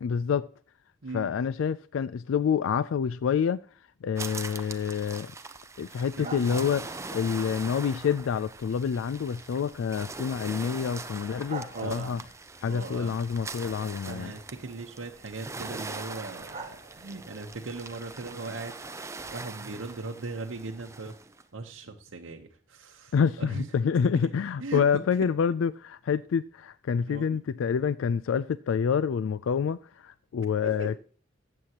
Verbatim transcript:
بالظبط. مم. فانا شايف كان اسلوبه عفوي شويه، آه، في حته اللي هو ال- ان هو بيشد على الطلاب اللي عنده، بس هو كقيمه علميه وكمدرس اه بصراحه حاجه فوق اه العظمه فوق العظمه يعني. انا افتكر ليه شويه حاجات كده اللي هو، يعني انا افتكر له مره كده هو قاعد، واحد بيرد رد غبي جدا، فاشرب سجاير. وفاكر برضو حته كان في اه بنت تقريبا كان سؤال في التيار والمقاومه، و...